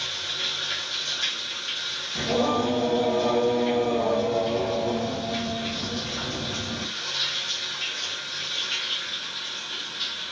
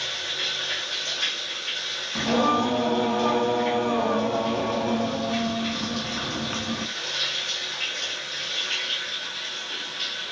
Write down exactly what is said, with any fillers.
(no speech)